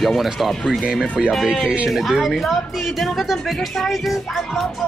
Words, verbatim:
Y'all want to start pre-gaming for y'all vacation to Disney? I love these. They don't get the bigger sizes. I love them.